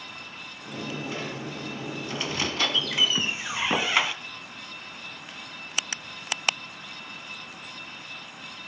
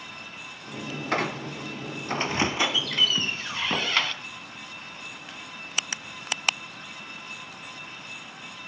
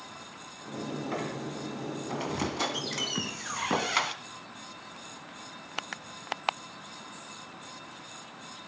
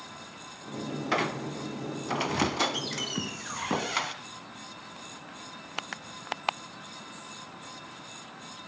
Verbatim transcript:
(no speech)